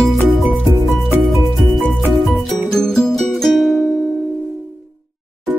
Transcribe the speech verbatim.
(no speech)